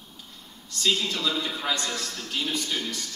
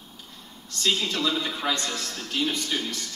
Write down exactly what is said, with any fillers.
Seeking to limit the crisis, the Dean of Students